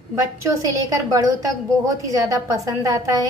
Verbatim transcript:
बच्चों से लेकर बड़ों तक बहुत ही ज्यादा पसंद आता है।